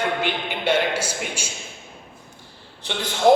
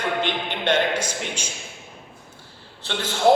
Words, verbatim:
could be indirect speech. So this whole